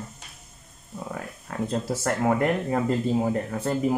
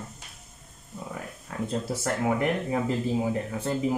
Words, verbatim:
Alright, ha, ni contoh site model dengan building model. Maksudnya